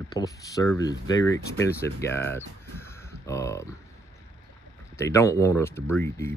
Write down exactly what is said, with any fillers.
The Postal Service is very expensive, guys. Um, they don't want us to breed these